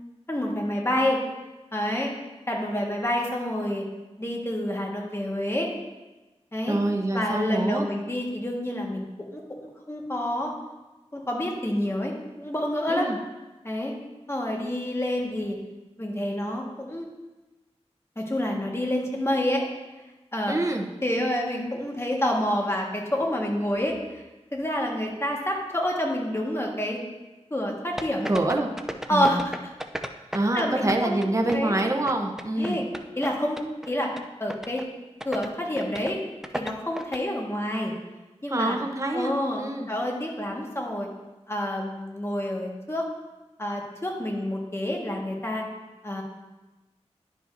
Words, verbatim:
bắt một vé máy bay. Đấy, đặt được vé máy bay xong rồi đi từ Hà Nội về Huế. Đấy, Rồi, rồi và sau lần đầu đó? mình đi thì đương nhiên là mình cũng cũng không có không có biết gì nhiều ấy, cũng bỡ ngỡ lắm. Ừm. Đấy, xong rồi đi lên thì mình thấy nó cũng nói chung là nó đi lên trên mây ấy. Ờ, Ừm. thì lúc đấy mình cũng thấy tò mò và cái chỗ mà mình ngồi ấy, thực ra là người ta sắp chỗ cho mình đúng ở cái cửa thoát hiểm. Cửa luôn, ừm. Ờ. Thế À, là có mình thể là nhìn ra không bên thấy ngoài, đúng hông? Ừm. ấy, ý là không ý là ở cái cửa thoát hiểm đấy thì nó không thấy ở ngoài. Nhưng Ờ, mà hông thấy ờ, hả? Ừm. trời ơi tiếc lắm, xong rồi, ờ, ngồi ở trước, ờ, trước mình một ghế là người ta, ờ